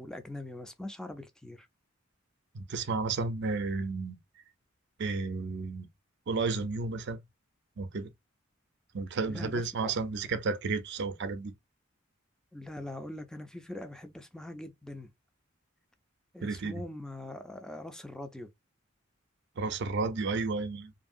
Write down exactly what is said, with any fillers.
والاجنبي ما اسمعش عربي كتير. بتسمع مثلا All Eyes on You مثلا او كده؟ بتحب لا بتحب بس. تسمع مثلا المزيكا بتاعت كريتوس او الحاجات دي؟ لا لا اقول لك، انا في فرقة بحب اسمعها جدا، فرقة ايه دي؟ اسمهم آه، راس الراديو. راس الراديو، ايوه ايوه.